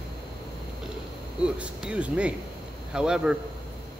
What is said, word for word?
Ooh, excuse me. However,